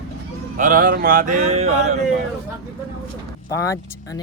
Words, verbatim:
હર હર મહાદેવ. પાંચ અને